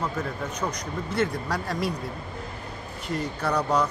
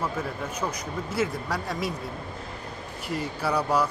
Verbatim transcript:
Belə də çox şükür bilirdim, mən əmindim ki, Qarabağ